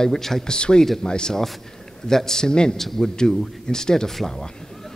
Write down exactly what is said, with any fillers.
which I persuaded myself that cement would do instead of flour.